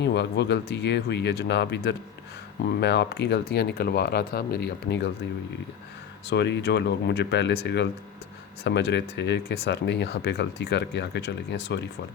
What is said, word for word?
हुआ, वो गलती ये हुई है जनाब, इधर मैं आपकी गलतियाँ निकलवा रहा था, मेरी अपनी गलती हुई हुई है। सॉरी जो लोग मुझे पहले से गलत समझ रहे थे कि सर ने यहाँ पे गलती करके आके चले गए, सॉरी फॉर